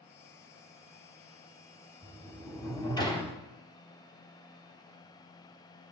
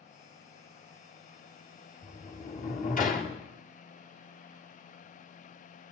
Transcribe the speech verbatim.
(no speech)